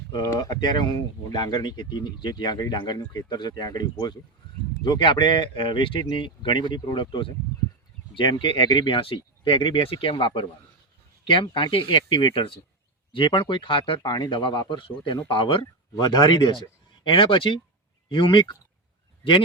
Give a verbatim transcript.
અત્યારે હું ડાંગરની ખેતીની જે જ્યાં આગળ ડાંગરનું ખેતર છે ત્યાં આગળ ઊભો છું. જો કે આપણે વેસ્ટેજની ઘણી બધી પ્રોડક્ટો છે, જેમ કે એગ્રી બ્યાસી. તો એગ્રી બ્યાસી કેમ વાપરવાનું? કેમ? કારણ કે એ એક્ટિવેટર છે. જે પણ કોઈ ખાતર, પાણી, દવા વાપરશો તેનો પાવર વધારી દેશે. એના પછી હ્યુમિક